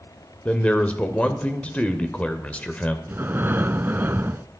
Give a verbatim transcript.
Then there is but one thing to do, declared Mister Fenton.